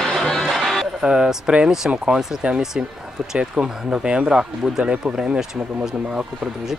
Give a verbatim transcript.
Spremit ćemo koncert, ja mislim, početkom novembra, ako bude lepo vreme, još ćemo ga možda malo produžiti.